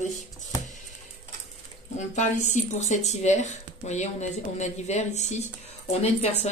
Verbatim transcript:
On parle ici pour cet hiver. Vous voyez, on a, on a l'hiver ici. On a une personne